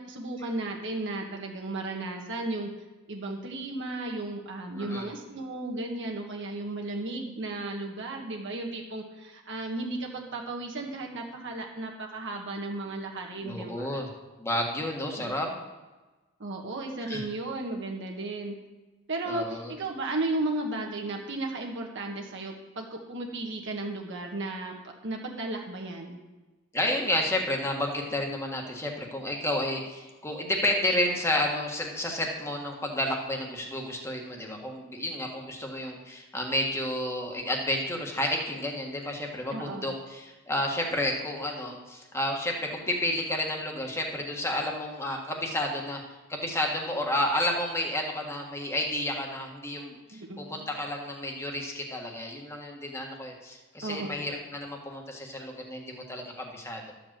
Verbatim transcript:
Subukan natin na talagang maranasan yung ibang klima, yung, um, yung mga Mm. snow ganyan o kaya yung malamig na lugar 'di ba, yung tipong, um, hindi ka pagpapawisan kahit napakala napakahaba ng mga lakarin 'di ba? Oo, Baguio 'no, sarap. Mm. Oo, isa rin yun, maganda din. Pero Oo. ikaw ba, ano yung mga bagay na pinakaimportante sa'yo 'pag ku pumipili ka ng lugar na pa na paglalakbayan? Ayun nga siyempre nabanggit na rin naman natin siyempre kung ikaw ay kung depende rin sa ano set sa set mo nung paglalakbay na gus gugustuhin mo 'di ba? Kung yun nga kung gusto mo yung, ah, medyo adventurous, hiking ganyan 'di ba siyempre Oo. mabundok. Ah, siyempre kung ano, ah, siyempre kung pipili ka rin ng lugar siyempre dun sa alam mong, ah, kabisado na kabisado mo or, ah, alam mong may ano ka na, may idea ka na hindi yung Mm. pupunta ka lang na medyo risky talaga. Yun lang yung din-aano ko, eh, kasi Oo. mahirap nga naman pumunta sa isang lugar na hindi mo talaga kabisado.